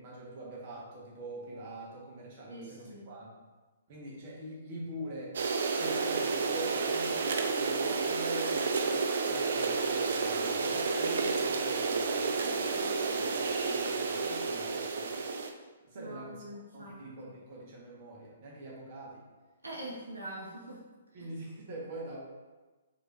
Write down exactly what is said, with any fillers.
immagino tu abbia fatto, tipo privato, commerciale, queste cose Sì. qua. Quindi, cioè, lì, lì pure questa è una cosa, non ti ricordi il codice a memoria, neanche gli avvocati. Eh, bravo. Quindi sì, poi da